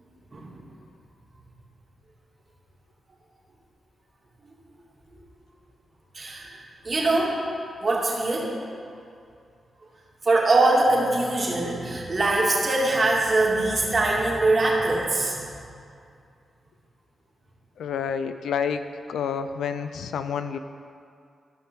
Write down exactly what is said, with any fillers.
You know what's weird? For all the confusion, life still has uh, these tiny miracles. Right, like uh, when someone